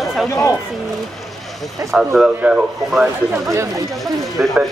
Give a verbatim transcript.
手稿字。Hasta el carro, como la